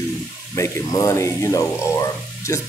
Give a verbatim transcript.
to making money, you know, or just